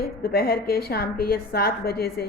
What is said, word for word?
दोपहर के शाम के ये सात बजे से